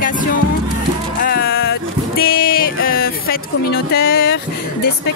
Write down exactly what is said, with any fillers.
euh, des euh, fêtes communautaires, des spectacles.